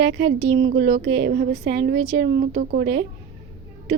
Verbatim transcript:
রাখা ডিমগুলোকে এভাবে স্যান্ডউইচের মতো করে একটু